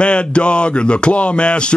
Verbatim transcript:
Mad Dog or the Clawmaster